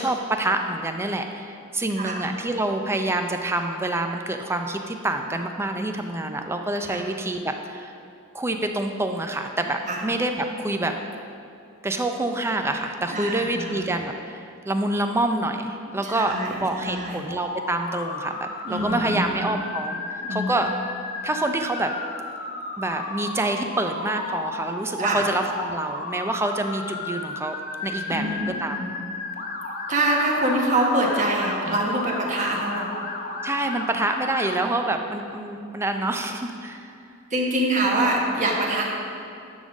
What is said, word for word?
ชอบปะทะเหมือนกันเนี่ยแหละสิ่งหนึ่งอะที่เราพยายามจะทำเวลามันเกิดความคิดที่ต่างกันมากๆในที่ทำงานอะเราก็จะใช้วิธีแบบคุยไปตรงๆอะค่ะแต่แบบไม่ได้แบบคุยแบบกระโชกโฮกฮากอะค่ะแต่คุยด้วยวิธีการแบบละมุนละม่อมหน่อยแล้วก็บอกเหตุผลเราไปตามตรงค่ะแบบเราก็ไม่พยายามไม่อ้อมค้อมเขาก็ถ้าคนที่เขาแบบแบบมีใจที่เปิดมากพอค่ะรู้สึกว่าเขาจะรับฟังเราแม้ว่าเขาจะมีจุดยืนของเขาในอีกแบบหนึ่งก็ตามถ้าถ้าคนที่เขาเปิดใจเราก็ไปปะทะใช่มันปะทะไม่ได้อยู่แล้วเพราะแบบมันมันนั่นเนาะจริงๆถามว่าอยากปะทะ